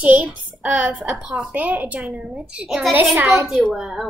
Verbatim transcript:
shapes of a poppet, a ginormous. It's a dimple duo.